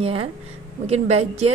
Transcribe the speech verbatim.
ya. Mungkin budget